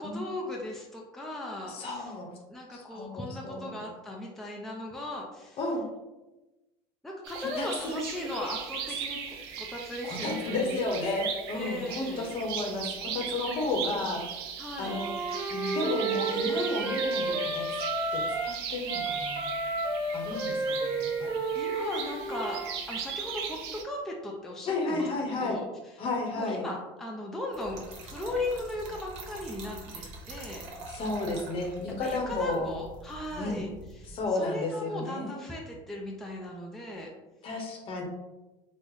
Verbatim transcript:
小道具ですとか、そう、なんかこう、こんなことがあっそう。たみたいなのがうん。なんか語れば楽しいのは圧倒的にここたつですよね。こたつですよね。うん、ほんええ。とそう思います。こたつの方が、はい。あの、でも、もう今の今のこたつって使ってるのかな？あるんですかね、やっぱり。今はなんか、あの、先ほどホットカーペットっておっしゃはいはいったんですはいはい。けど、はいはい。もう今、あの、どんどんフローリングの床ばっかりになってって、そうですね、ゆ床暖床暖房房はい。うん、そうそれなんですがもうだんだんよね。増えてってるみたいなので確か